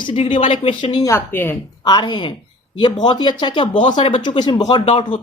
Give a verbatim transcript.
Degree वाले question नहीं आते हैं आ रहे हैं। ये बहुत ही अच्छा, क्या बहुत सारे बच्चों को इसमें बहुत डाउट होता है।